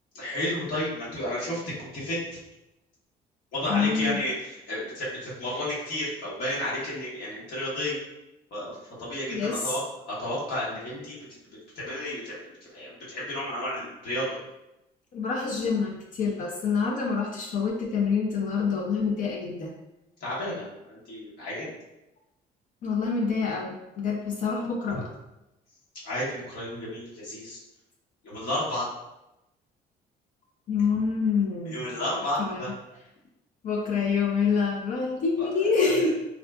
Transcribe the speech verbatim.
حلو طيب، ما أنتِ أنا شُفتِك كنتِ fit واضح عليكِ إمم. يعني آآ بت بتتمرّني كتير، فباين عليكِ إن يعني أنتِ رياضية، ف فطبيعي جدًا أتوق Yes. أتوقّع إنِّك أنتِ بت بت بتعملي بت بت بتحبّي نوع من أنواع الرياضة. باروح الgym كتير بس النهارده ما رُحتش فوّتّ تمرينة النهارده والله متضايقة جدًا. تعبانة، أنتِ عيان. والله متضايقة أوي بجد، بس هاروح بكرة بقى. عادي بكرة يوم جميل لذيذ، يوم الأربع. إمم. يوم الأربع بكرة ده. بكرة يوم الأربع. ب